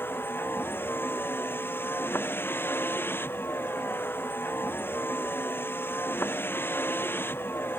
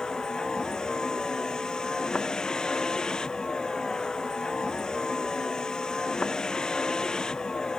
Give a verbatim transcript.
(no speech)